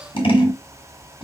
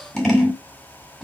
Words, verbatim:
(no speech)